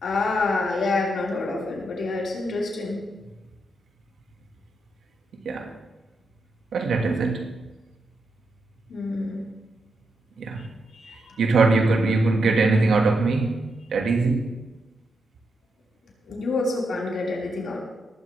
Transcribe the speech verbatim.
Ah, yeah, I've not heard of it, but yeah, it's interesting. Yeah, well, that is it. Hmm. Yeah, you thought you could you could get anything out of me that easy? You also can't get anything out